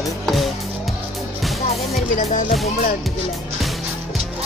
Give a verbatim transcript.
அதே மாதிரி விட தான் அந்த பொம்பளை வச்சதில்லை